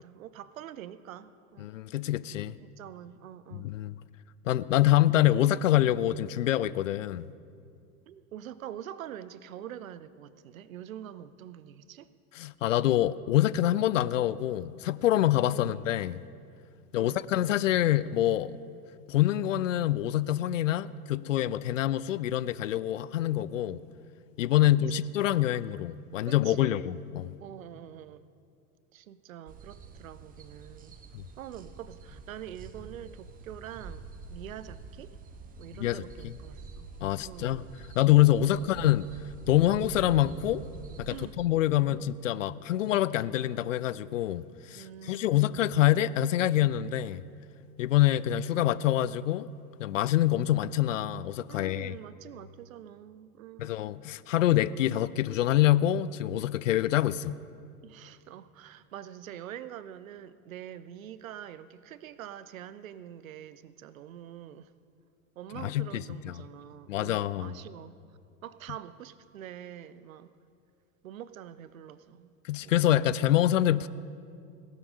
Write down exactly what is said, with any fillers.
뭐 바꾸면 되니까. 어, 음, 그치, 그치. 일정은. 어, 어. 음, 난, 난 다음 달에 오사카 가려고 지금 준비하고 있거든. 오사카? 오사카는 왠지 겨울에 가야 될 것 같은데? 요즘 가면 어떤 분위기지? 아, 나도 오사카는 한 번도 안 가보고 삿포로만 어, 가봤었는데, 근데 오사카는 사실 뭐, 보는 거는 뭐 오사카 성이나 교토의 뭐 대나무 숲 이런 데 가려고 하- 하는 거고, 이번엔 좀 식도락 여행으로 완전 먹으려고. 그치. 어, 어, 어, 어. 진짜 그렇더라, 거기는. 어, 나 못 가봤어. 나는 일본을 도쿄랑 미야자키? 뭐 이런 데밖에 못 미야자키. 가봤어. 아, 진짜? 어, 나도 그래서 어, 오사카는 너무 한국 사람 많고, 약간 도톤보리 가면 진짜 막 한국말밖에 안 들린다고 해가지고, 굳이 오사카를 음, 가야 돼? 약간 생각이었는데, 이번에 그냥 휴가 맞춰가지고, 그냥 맛있는 거 엄청 많잖아, 오사카에. 음, 맛집 많대잖아. 음. 그래서 하루 네 끼, 다섯 끼 도전하려고 지금 오사카 계획을 짜고 있어. 어, 맞아. 진짜 여행 가면은 내 위가 이렇게 크기가 제한돼 있는 게 진짜 너무 아쉽지, 원망스러울 진짜. 정도잖아. 어, 맞아. 아쉬워. 막 다 먹고 싶은데 막 못 먹잖아, 배불러서. 그치. 그래서 약간 잘 먹는 사람들